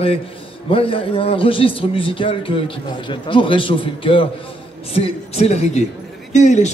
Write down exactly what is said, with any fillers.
Et moi, il y, y a un registre musical que, qui m'a toujours réchauffé le cœur, c'est le reggae. Et les